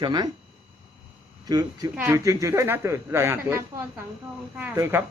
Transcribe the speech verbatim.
ใช่ไหมชื่อชื่อชื่อจริงชื่อได้นะเธอรายงานตัวธนพรสังทองค่ะเธอครับ